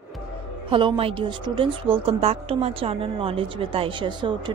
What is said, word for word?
Hello my dear students, welcome back to my channel Knowledge with Aisha. So